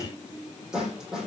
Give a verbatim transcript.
(no speech)